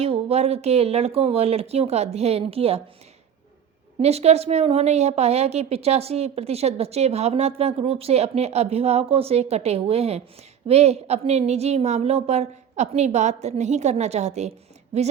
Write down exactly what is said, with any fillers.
आयु वर्ग के लड़कों व लड़कियों का अध्ययन किया। निष्कर्ष में उन्होंने यह पाया कि पिचासी प्रतिशत बच्चे भावनात्मक रूप से अपने अभिभावकों से कटे हुए हैं। वे अपने निजी मामलों पर अपनी बात नहीं करना चाहते। विजय